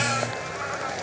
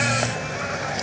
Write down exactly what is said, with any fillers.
(no speech)